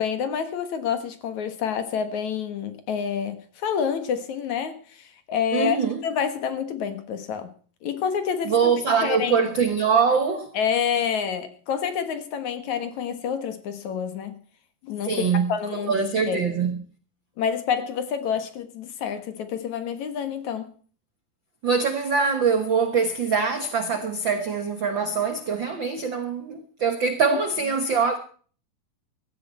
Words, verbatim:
Ainda mais que você gosta de conversar, você é bem é, falante, assim, né? É, acho que você Uhum. vai se dar muito bem com o pessoal. E com certeza eles Vou também falar meu querem. portunhol. É, com certeza eles também querem conhecer outras pessoas, né? Não ficar Sim, só no com mundo toda de certeza. vocês. Mas espero que você goste, que dê tudo certo. Depois você vai me avisando, então. Vou te avisando, eu vou pesquisar, te passar tudo certinho as informações, que eu realmente não. Eu fiquei tão assim ansiosa